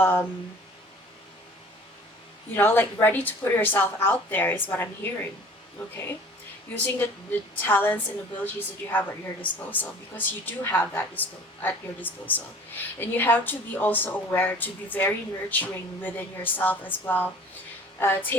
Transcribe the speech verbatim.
um, you know, like ready to put yourself out there is what I'm hearing, okay? Using the, the talents and abilities that you have at your disposal, because you do have that dispo- at your disposal. And you have to be also aware to be very nurturing within yourself as well. Uh, take